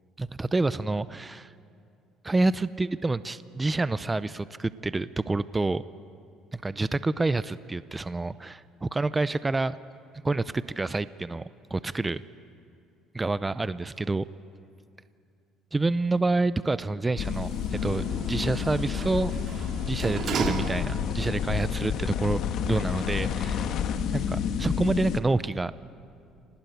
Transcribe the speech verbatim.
なんか例えばその、開発って言っても自自社のサービスを作ってるところと、なんか受託開発って言ってその、他の会社からこういうの作ってくださいっていうのをこう作る側があるんですけど、自分の場合とかはその前者の、えっと、自社サービスを自社で作るみたいな、自社で開発するってところなので、なんかそこまでなんか納期が